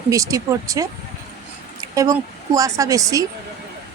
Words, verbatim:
বৃষ্টি পড়ছে এবং কুয়াশা বেশি।